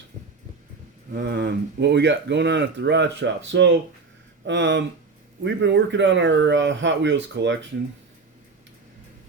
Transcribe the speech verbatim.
um, what we got going on at the rod shop. So um, we've been working on our uh, Hot Wheels collection.